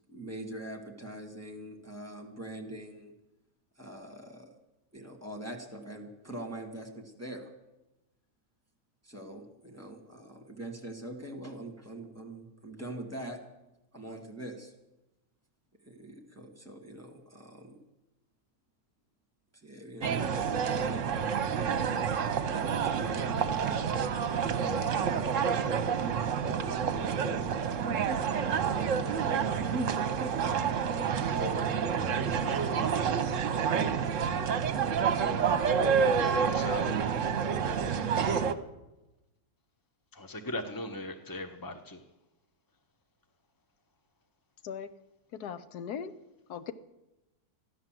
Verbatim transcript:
major advertising, uh, branding, uh, you know, all that stuff, and put all my investments there. So, you know, um, eventually I said, okay, well, I'm, I'm, I'm, I'm done with that. I'm on to this. So, you know, um, so yeah, you know. I'll say good afternoon to everybody too. So good afternoon. Oh, good.